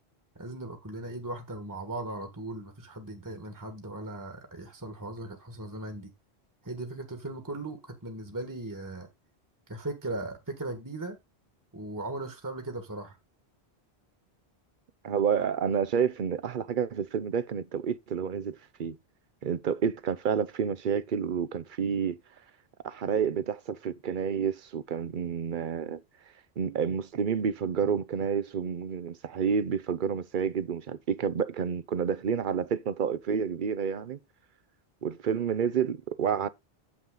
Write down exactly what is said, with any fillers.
لازم نبقى كلنا ايد واحدة ومع بعض على طول، مفيش حد يتضايق من حد ولا يحصل الحوارات اللي كانت حاصلة زمان دي. هي دي فكرة الفيلم كله، كانت بالنسبة لي آه، كفكرة فكرة جديدة وعمري ما شفتها قبل كده بصراحة. هو انا شايف ان احلى حاجه في الفيلم ده كان التوقيت اللي هو نزل فيه. التوقيت كان فعلا فيه مشاكل، وكان فيه حرائق بتحصل في الكنايس، وكان آه، المسلمين بيفجروا كنايس والمسيحيين بيفجروا مساجد ومش عارف ايه. كان بقى- كان كنا داخلين على فتنه طائفيه كبيره يعني. والفيلم نزل وقعد